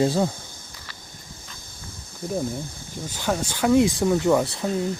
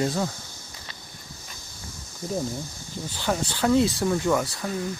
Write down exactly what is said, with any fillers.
그래서 그러네. 좀 산, 산이 있으면 좋아. 산